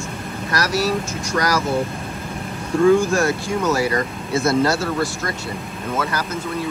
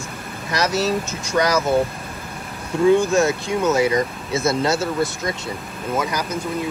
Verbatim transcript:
having to travel through the accumulator is another restriction. And what happens when you